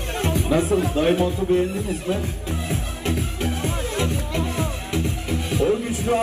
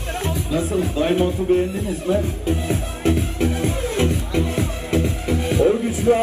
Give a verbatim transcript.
Nasıl? Diamond'u beğendiniz mi? O güçlü